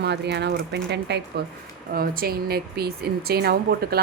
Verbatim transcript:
மாதிரியான ஒரு pendant type chain neck piece இந்த செயினாகவும் போட்டுக்கலாம்.